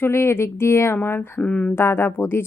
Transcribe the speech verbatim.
আসলে এদিক দিয়ে আমার দাদা বৌদি